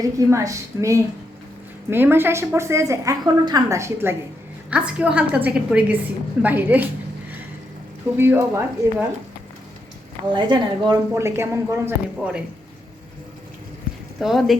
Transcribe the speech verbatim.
কি মাস? মে। মে মাসে এসে পড়ছে যে এখনও ঠান্ডা, শীত লাগে। আজকেও হালকা জ্যাকেট পরে গেছি বাইরে, খুবই অবাক। এবার আল্লাহ জানে গরম পড়লে কেমন গরম জানি পড়ে। তো দেখি